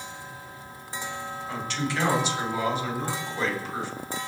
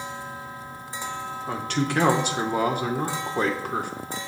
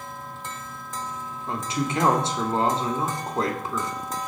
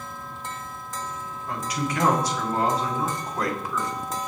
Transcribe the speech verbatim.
On two counts, her laws are not quite perfect.